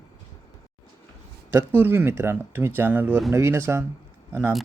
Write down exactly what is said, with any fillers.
तत्पूर्वी मित्रांनो, तुम्ही चॅनलवर नवीन असाल आणि